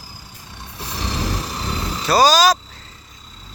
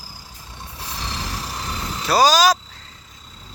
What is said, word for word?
จบ